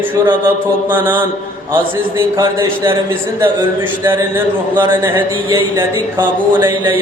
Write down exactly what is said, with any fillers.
Şurada toplanan aziz din kardeşlerimizin de ölmüşlerinin ruhlarını hediye eyledik, kabul eyle.